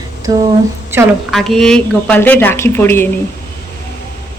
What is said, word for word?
তো চলো আগে গোপালদের রাখি পরিয়ে নিই।